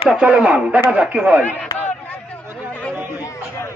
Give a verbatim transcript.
চলমান, দেখা যাক কি হয়।